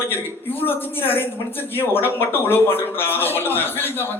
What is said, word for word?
இவ்வளவு திங்கிறாரு இந்த மனுஷனுக்கு ஏன் உடம்பு மட்டும் உழவு மாட்டேன்ற மட்டும் தான்